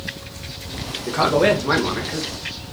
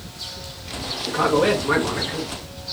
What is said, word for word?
You can't go in to my monitor.